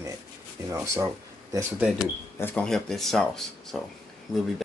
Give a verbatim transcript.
You know, so that's what they do. That's gonna help that sauce. So we'll be back.